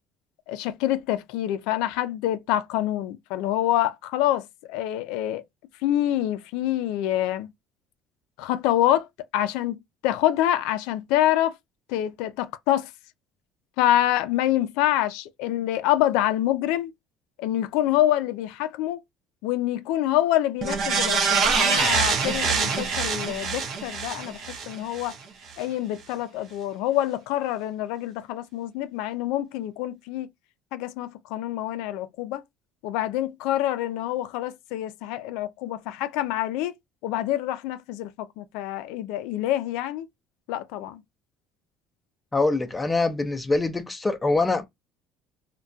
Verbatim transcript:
شكِّلت تفكيري، فأنا حد بتاع قانون، فاللي هو خلاص آآ آآ في في خطوات عشان تاخدها عشان تعرف ت ت تقتص، فما ينفعش اللي قبض على المجرم إنه يكون هو اللي بيحاكمه، وإن يكون هو اللي بينفذ العقاب. ديكستر ده أنا باحس إن هو قايم بالتلات أدوار، هو اللي قرر إن الراجل ده خلاص مذنب، مع إنه ممكن يكون في حاجة اسمها في القانون موانع العقوبة، وبعدين قرر إن هو خلاص يستحق العقوبة فحكم عليه، وبعدين راح نفذ الحكم، فإيه ده إله يعني؟ لأ طبعًا. هقول لك انا بالنسبه لي ديكستر، هو انا